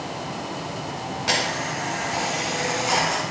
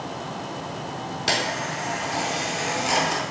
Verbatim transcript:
(no speech)